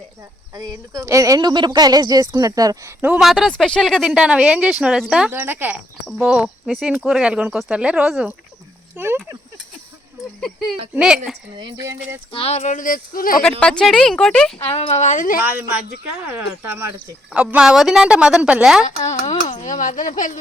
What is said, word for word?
ఎండు మిరపకాయలు వేసి చేసుకున్నట్టున్నారు. నువ్వు మాత్రం స్పెషల్గా తింటావు. ఏం చేసినావు రజిత? బో మిషన్ కూరగాయలు కొనుక్కొస్తారులే రోజు. ఒకటి పచ్చడి, ఇంకోటి వదిన అంటే మదనపల్లె.